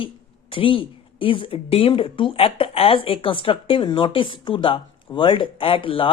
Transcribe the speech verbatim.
three is deemed to act as a constructive notice to the world at large.